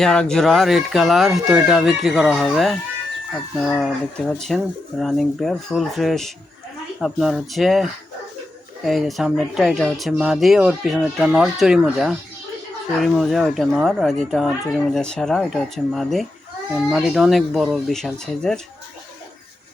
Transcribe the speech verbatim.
আরেক জোড়া red colour, তো এটা বিক্রি করা হবে। আপনারা দেখতে পাচ্ছেন রানিং পেয়ার, ফুল ফ্রেশ। আপনার হচ্ছে এই যে সামনেরটা, এটা হচ্ছে মাদি, ওর পিছনেরটা নর চুরি মোজা, চুরি মোজা ওইটা নর, আর যেটা চুরি মোজা ছাড়া এটা হচ্ছে মাদি। মাদিটা অনেক বড়, বিশাল সাইজের।